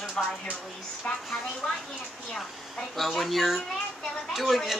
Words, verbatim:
Provide her lease. That's how they want you to feel. But if well, you when you're there, doing it.